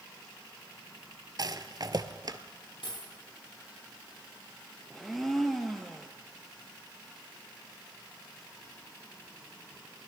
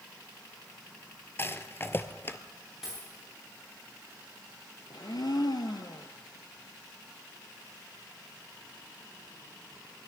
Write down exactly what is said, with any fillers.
(no speech)